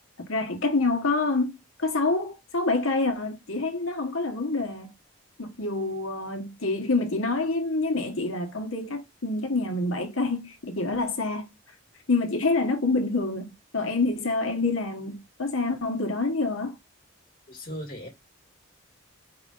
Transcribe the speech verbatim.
Thật ra thì cách nhau có có sáu sáu bảy cây à, chị thấy nó không có là vấn đề. Mặc dù ờ, chị khi mà chị nói với, với mẹ chị là công ty cách cách nhà mình bảy cây, mẹ chị bảo là xa, nhưng mà chị thấy là nó cũng bình thường à. Còn em thì sao, em đi làm có xa không từ đó đến giờ á? Hồi xưa thì em